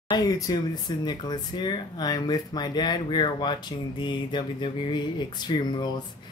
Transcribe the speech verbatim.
Hi YouTube, this is Nicholas here. I'm with my dad. We are watching the W W E Extreme Rules